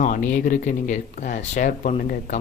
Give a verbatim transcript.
அநேகருக்கு நீங்கள் ஷேர் பண்ணுங்கள்.